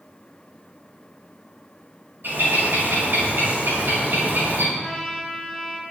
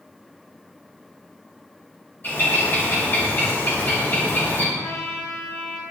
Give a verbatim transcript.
(no speech)